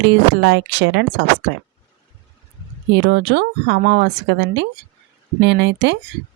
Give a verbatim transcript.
Please like, share and subscribe. ఈరోజు అమావాస్య కదండి, నేనైతే